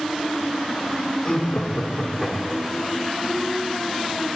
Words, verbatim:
(no speech)